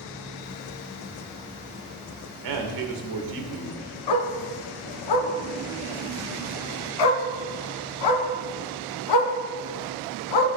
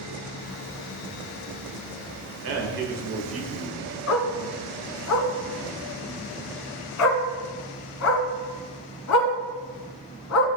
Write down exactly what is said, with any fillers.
And it is more deeply rooted.